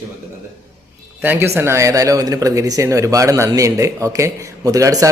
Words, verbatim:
Thank you സന. ഏതായാലും ഇതിന് പ്രതികരിച്ചതിന് ഒരുപാട് നന്ദിയുണ്ട്. Okay, Muthukad sir